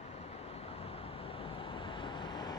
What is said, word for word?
(no speech)